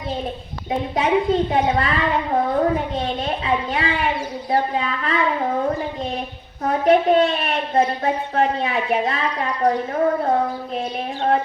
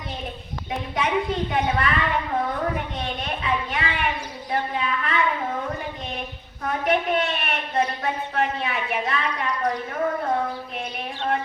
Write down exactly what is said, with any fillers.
गेले. दलितांशी तलवार होऊन गेले. अन्यायाविरुद्ध प्रहार होऊन गेले. होते ते गरीबच पण या जगाचा कोहिनूर होऊन गेले.